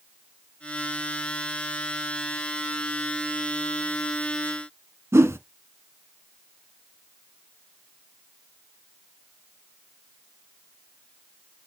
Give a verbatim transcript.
(no speech)